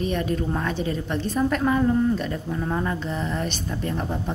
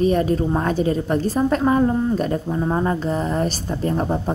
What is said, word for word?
Ya di rumah aja dari pagi sampai malam, nggak ada kemana-mana guys, tapi ya nggak apa-apa,